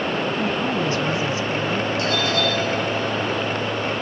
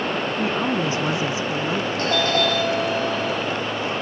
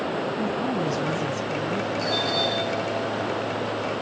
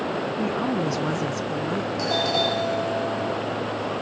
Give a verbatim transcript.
It always was his favorite.